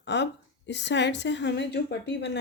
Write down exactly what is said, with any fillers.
अब इस साइड से हमें जो पट्टी बना